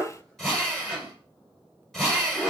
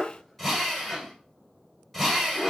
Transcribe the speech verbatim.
(no speech)